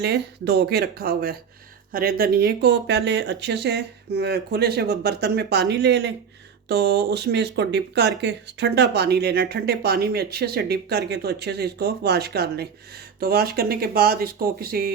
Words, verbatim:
पहले धो के रखा हुआ है। हरे धनिए को पहले अच्छे से खुले से बर्तन में पानी ले लें, तो उसमें इसको डिप करके ठंडा पानी लेना, ठंडे पानी में अच्छे से डिप करके तो अच्छे से इसको वॉश कर लें। तो वॉश करने के बाद इसको किसी